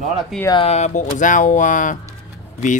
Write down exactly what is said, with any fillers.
Đó là cái uh, bộ dao uh, ví